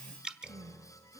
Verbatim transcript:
(no speech)